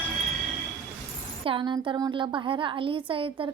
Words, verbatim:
त्यानंतर म्हटलं बाहेर आलीच आहे तर